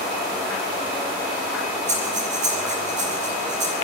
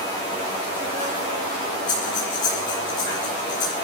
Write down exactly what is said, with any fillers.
(no speech)